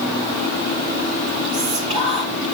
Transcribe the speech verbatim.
Stop.